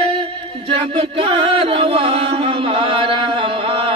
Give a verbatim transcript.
जब कारवां हमारा